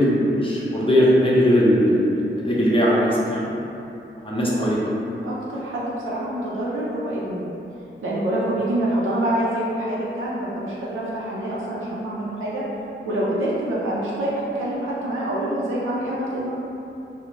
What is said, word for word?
مش مرضية تتجه لل للاتجاه اللي جاي على الناس يعني على الناس قريبًا. أكتر حد بصراحة متضرر هو ابني، لإن باقول لك هو بييجي من الحضانة بقى عايز ياكل حاجة بتاع، أنا بابقى مش قادرة أفتح عينيّا أصلًا عشان أفهم منّه حاجة، ولو قدرت بابقى مش طايقة أتكلم حتى معاه أقول له إزيك عامل إيه، عملت إيه النهارده.